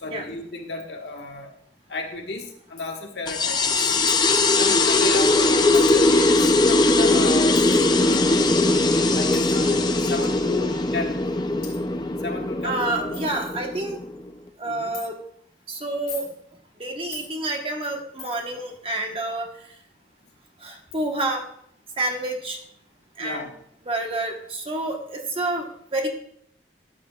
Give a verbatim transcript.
Sorry, yeah. Using that uh, activities and also favorite activities. seven to ten. Uh, yeah, I think uh, so. Daily eating item of morning and uh, poha, sandwich, and Yeah. burger. So it's a very